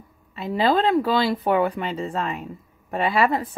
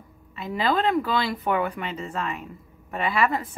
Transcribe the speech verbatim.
I know what I'm going for with my design, but I haven't